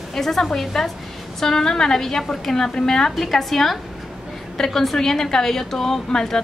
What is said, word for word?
Esas ampollitas son una maravilla porque en la primera aplicación reconstruyen el cabello todo maltratado.